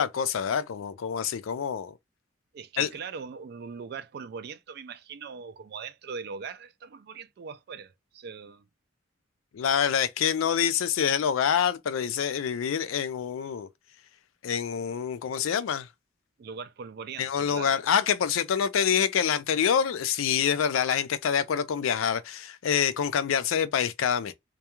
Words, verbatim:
la cosa, ¿verdad? Como, como así, como... Es que, el- claro, un, un lugar polvoriento, me imagino, como adentro del hogar está polvoriento o afuera. O sea, la verdad es que no dice si es el hogar, pero dice vivir en un, en un, ¿cómo se llama? lugar En un polvoriento, lugar. claro. Ah, que por cierto no te dije que el anterior, sí, es verdad, la gente está de acuerdo con viajar, eh, con cambiarse de país cada mes.